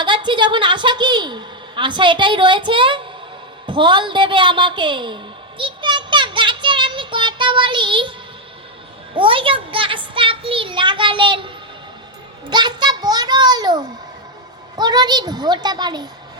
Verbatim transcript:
লাগাচ্ছি যখন আশা কি আশা এটাই রয়েছে ফল দেবে আমাকে। কিন্তু একটা গাছের আমি কথা বলি, ওই যে গাছটা আপনি লাগালেন, গাছটা বড় হলো, কোনোদিন হতে পারে